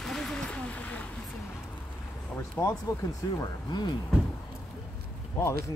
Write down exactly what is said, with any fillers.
What is a responsible consumer? A responsible consumer. Hmm. Wow, this is